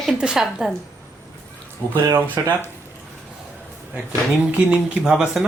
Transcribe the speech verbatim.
কিন্তু সাবধান, উপরের অংশটা একটা নিমকি নিমকি ভাব আছে না।